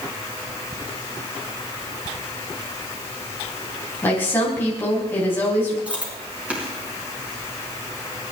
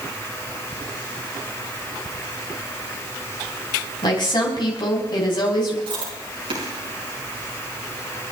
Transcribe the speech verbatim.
Like some people, it is always